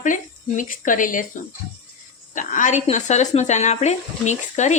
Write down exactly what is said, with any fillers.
આપણે મિક્સ કરી લેશું। તો આ રીતના સરસ મજાના આપણે મિક્સ કરી